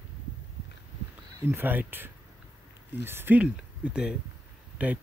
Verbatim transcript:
in fact is filled with a type